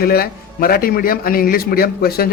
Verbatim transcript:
दिलेला आहे. मराठी मीडियम आणि इंग्लिश मीडियम क्वेश्चन